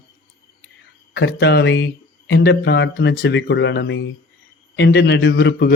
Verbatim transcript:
കർത്താവേ, എന്റെ പ്രാർത്ഥന ചെവിക്കൊള്ളണമേ. എന്റെ നെടുവീർപ്പുകൾ